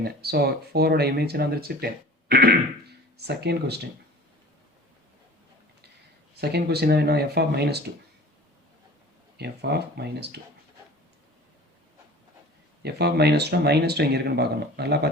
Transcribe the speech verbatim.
So ஃபோரோட image வந்துருச்சு ten. Second question second question என்ன? F of minus two F of minus two F of minus two minus two எங்கே இருக்குன்னு பார்க்கணும். நல்லா பார்த்து